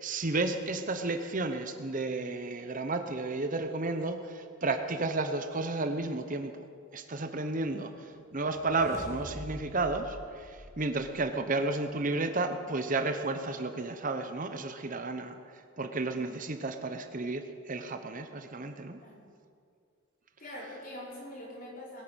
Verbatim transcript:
Si ves estas lecciones de gramática que yo te recomiendo, practicas las dos cosas al mismo tiempo. Estás aprendiendo nuevas palabras y nuevos significados, mientras que al copiarlos en tu libreta, pues ya refuerzas lo que ya sabes, ¿no? Esos hiragana, porque los necesitas para escribir el japonés, básicamente, ¿no? Claro, porque digamos a mí lo que me pasa